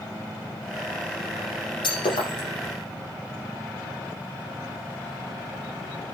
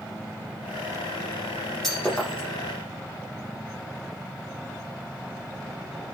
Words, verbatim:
(no speech)